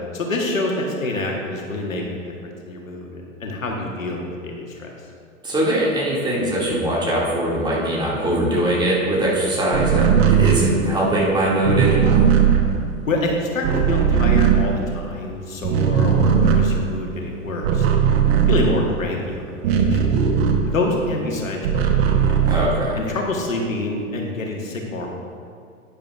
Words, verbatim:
So this shows that staying active is really making a difference in your mood and how you deal with daily stress. So are there any things I should watch out for, like me not overdoing it with exercise that isn't helping my mood anymore? Well, if you start to feel tired all the time, sore, or notice your mood getting worse, feeling more cranky, those can be signs you're okay. And trouble sleeping and getting sick more